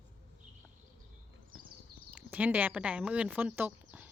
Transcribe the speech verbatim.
เห็นแดดประดายมื้ออื่นฝนตก